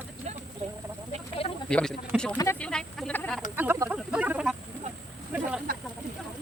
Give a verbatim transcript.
Di ba?